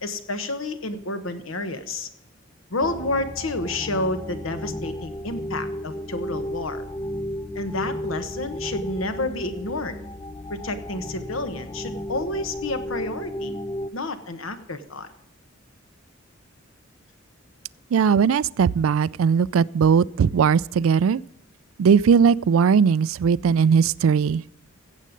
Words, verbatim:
especially in urban areas. World War two showed the devastating impact of total war, and that lesson should never be ignored. Protecting civilians should always be a priority, not an afterthought. Yeah, when I step back and look at both wars together, they feel like warnings written in history.